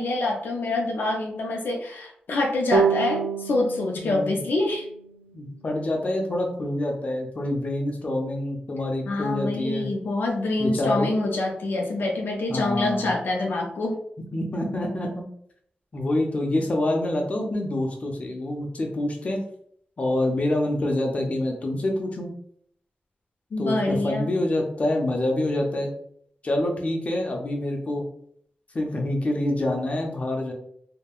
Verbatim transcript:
ले लाती हूँ मेरा दिमाग एकदम ऐसे फट जाता है सोच सोच के, ऑब्वियसली। फट जाता है या थोड़ा खुल जाता है, थोड़ी ब्रेन स्टॉर्मिंग तुम्हारी खुल हाँ जाती है वही, बहुत ब्रेन विचारों। स्टॉर्मिंग हो जाती है, ऐसे बैठे बैठे जंग लग हाँ। जाता है दिमाग को। वही तो, ये सवाल मैं लाता हूँ अपने दोस्तों से, वो मुझसे पूछते हैं और मेरा मन कर जाता है कि मैं तुमसे पूछूं। तो उसमें बढ़िया। फन भी हो जाता है, मजा भी हो जाता है। चलो ठीक है, अभी मेरे को फिर कहीं के लिए जाना है बाहर।